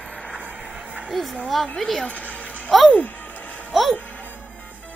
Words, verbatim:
This is a long video. Oh! Oh!